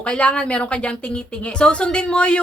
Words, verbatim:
Kailangan meron ka dyang tingi-tingi. So, sundin mo yung